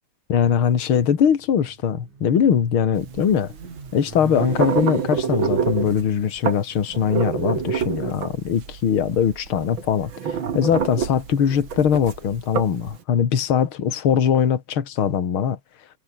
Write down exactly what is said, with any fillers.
Yani hani şeyde değil sonuçta. Ne bileyim yani diyorum ya. E işte abi Ankara'da ne, kaç tane zaten böyle düzgün simülasyon sunan yer var düşün ya. İki ya da üç tane falan. E zaten saatlik ücretlerine bakıyorum tamam mı? Hani bir saat o Forza oynatacaksa adam bana.